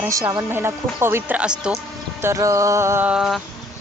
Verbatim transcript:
श्रावण महिना खूप पवित्र असतो. तर